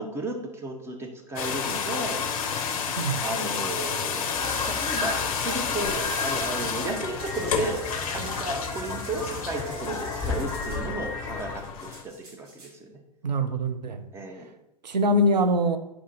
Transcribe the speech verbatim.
グループ共通で使えるので、あの例えばすごくあの安いところでポイントを高いところで使うっていうのも考え方としてはできるわけですよね。なるほどね。えー、ちなみにあの